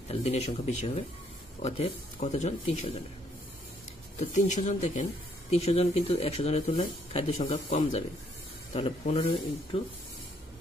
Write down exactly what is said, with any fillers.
তাহলে দিনের সংখ্যা বেশি হবে, অতএব কতজন? তিনশো জনের। তো তিনশো জন দেখেন, তিনশো জন কিন্তু একশো জনের তুলনায় খাদ্য সংখ্যা কম যাবে, তাহলে পনেরো ইন্টু